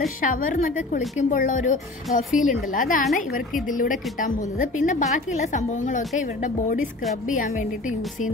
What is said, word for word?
ഷവറിനൊക്കെ കുളിക്കുമ്പോൾ ഉള്ള ഒരു ഫീൽ ഉണ്ടല്ലോ, അതാണ് ഇവർക്ക് ഇതിലൂടെ കിട്ടാൻ പോകുന്നത്. പിന്നെ ബാക്കിയുള്ള സംഭവങ്ങളൊക്കെ ഇവരുടെ ബോഡി സ്ക്രബ് ചെയ്യാൻ വേണ്ടിയിട്ട് യൂസ് ചെയ്യുന്നത്.